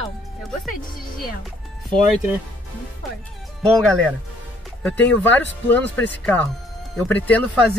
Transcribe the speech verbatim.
Eu gostei de dirigir ela. Forte, né? Muito forte. Bom, galera, eu tenho vários planos para esse carro. Eu pretendo fazer